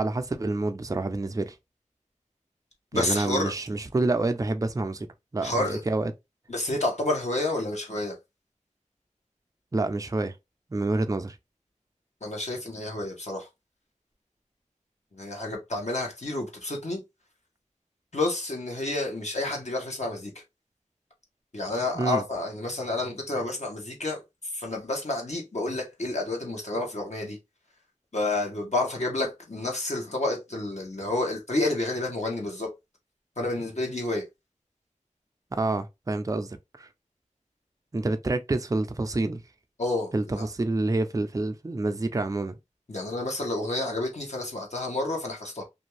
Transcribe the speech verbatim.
على حسب المود بصراحة بالنسبة لي. يعني بس انا حوار مش مش في كل الاوقات بحب اسمع موسيقى، لا حوار في اوقات. بس دي تعتبر هواية ولا مش هواية؟ لا مش هواية من وجهة نظري. انا شايف ان هي هواية بصراحة، ان هي حاجة بتعملها كتير وبتبسطني. بلس ان هي مش اي حد بيعرف يسمع مزيكا. يعني انا امم اعرف يعني مثلا انا من كتر ما بسمع مزيكا، فانا بسمع دي بقول لك ايه الادوات المستخدمه في الاغنيه دي. ب- بعرف اجيب لك نفس طبقه اللي هو الطريقه اللي بيغني بيها المغني بالظبط. فانا بالنسبه لي دي هوايه. اه فهمت قصدك، انت بتركز في التفاصيل، اه في يعني التفاصيل اللي هي في ال- في ال- في المزيكا عموما. يعني انا مثلا لو اغنيه عجبتني فانا سمعتها مره فانا حفظتها.